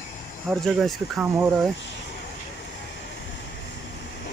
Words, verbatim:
हर जगह इसका काम हो रहा है।